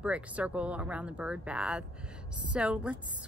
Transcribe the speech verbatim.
brick circle around the bird bath. So let's